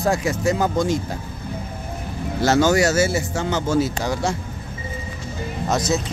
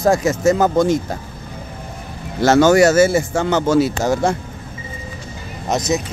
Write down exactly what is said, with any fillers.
Que esté más bonita. La novia de él está más bonita, ¿verdad? Así que